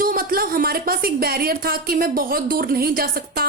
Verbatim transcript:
तो मतलब हमारे पास एक बैरियर था कि मैं बहुत दूर नहीं जा सकता,